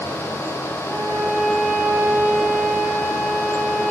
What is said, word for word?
(no speech)